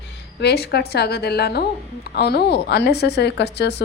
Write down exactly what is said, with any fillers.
waste ಖರ್ಚಾಗೋದೆಲ್ಲನೂ ಅವನು unnecessary ಖರ್ಚಸ್